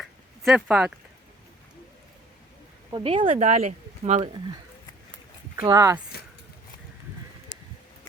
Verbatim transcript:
Так, це факт. Побігли далі. Мали... Клас.